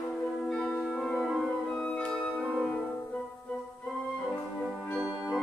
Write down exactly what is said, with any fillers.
(no speech)